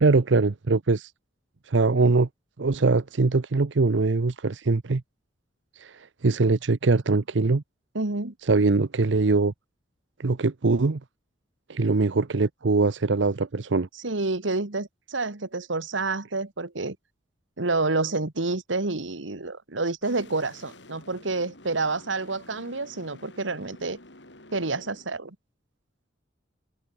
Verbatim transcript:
Claro, claro, pero pues, o sea, uno, o sea, siento que lo que uno debe buscar siempre es el hecho de quedar tranquilo, Ujú, sabiendo que le dio lo que pudo y lo mejor que le pudo hacer a la otra persona. sí, que diste, sabes, que te esforzaste porque lo, lo sentiste y lo, lo diste de corazón, no porque esperabas algo a cambio, sino porque realmente querías hacerlo.